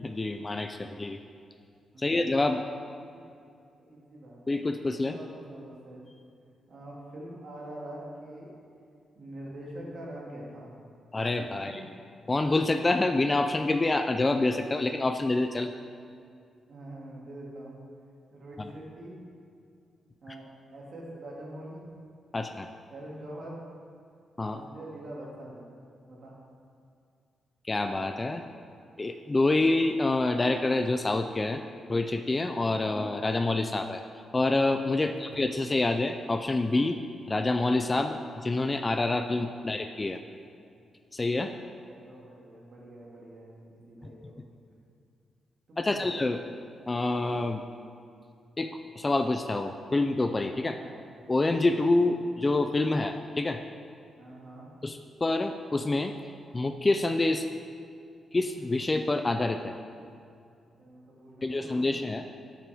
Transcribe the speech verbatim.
जी, मानेक शॉ, जी। सही है जवाब। कोई कुछ पूछ ले। अरे भाई, कौन भूल सकता है, बिना ऑप्शन के भी आ- जवाब दे सकता हूँ, लेकिन ऑप्शन दे दे चल। हाँ, अच्छा। हाँ, क्या बात है। ए- दो ही डायरेक्टर है जो साउथ के हैं, रोहित शेट्टी है और अ, राजा मौली साहब है। और अ, मुझे काफी अच्छे से याद है ऑप्शन बी, राजा मौली साहब, जिन्होंने आरआरआर फिल्म डायरेक्ट की है। सही है। अच्छा चल, अ, एक सवाल पूछता हूँ फिल्म के ऊपर ही, ठीक है। ओ एम जी टू जो फिल्म है, ठीक है, उस पर, उसमें मुख्य संदेश किस विषय पर आधारित है। ये जो संदेश है